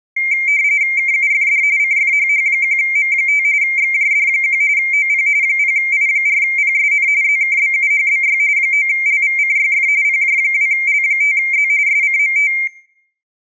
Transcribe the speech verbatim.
(no speech)